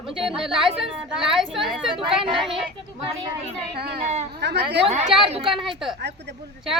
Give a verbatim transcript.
म्हणजे लायसन्स लायसन्सचं दुकान नाही, चार दुकान आहेत.